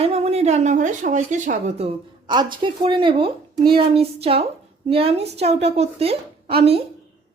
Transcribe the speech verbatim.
মামুনির রান্নাঘরে সবাইকে স্বাগত। আজকে করে নেব নিরামিষ চাউ। নিরামিষ চাউটা করতে আমি